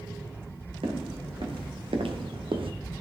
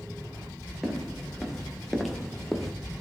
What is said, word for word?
(no speech)